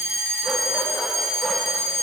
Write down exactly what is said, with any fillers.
(no speech)